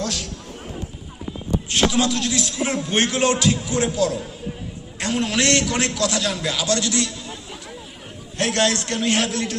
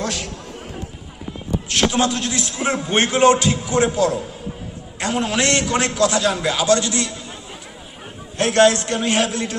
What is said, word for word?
শুধুমাত্র যদি স্কুলের বইগুলো ঠিক করে পড়ো, এমন অনেক অনেক কথা জানবে। আবার যদি, hey guys, can we have a little